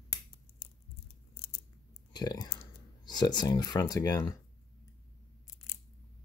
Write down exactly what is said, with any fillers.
Okay, set setting the front again.